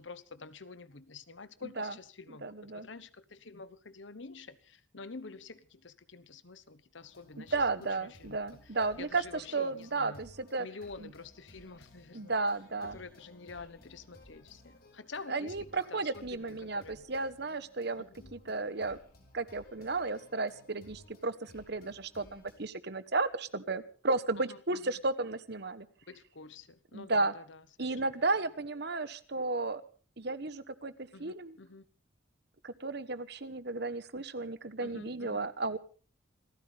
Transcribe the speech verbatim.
просто там чего-нибудь наснимать. Сколько Да, сейчас фильмов выходит? Вот да-да-да. раньше как-то фильмов выходило меньше, но они были все какие-то с каким-то смыслом, какие-то особенные. Сейчас Да, да, очень-очень да, много. да. Вот Я мне даже кажется, вообще что не да, то знаю, есть это миллионы просто фильмов, наверное, да, да. которые даже нереально пересмотреть все. Хотя вот есть Они какие-то проходят мимо особенные, меня. То которые... есть я знаю, что я вот какие-то, я, как я упоминала, я вот стараюсь периодически просто смотреть даже, что там в афише кинотеатр, чтобы просто быть в Мгм, курсе, мгм. что там наснимали. Быть в курсе. Ну да, Да. да, да, И совершенно иногда я верно. понимаю, что я вижу какой-то Мгм, фильм, мгм, который я вообще никогда не слышала, никогда не мгм, мгм. видела, а он